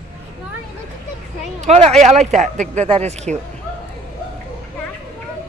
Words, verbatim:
Mommy, look at the crayon. Oh, I like that. That is cute.